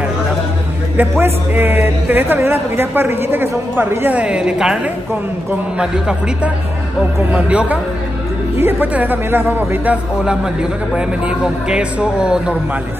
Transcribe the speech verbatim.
Después eh, tenés también unas pequeñas parrillitas que son parrillas de, de carne con, con mandioca frita o con mandioca. Y después tenés también las papas fritas o las mandiocas que pueden venir con queso o normales.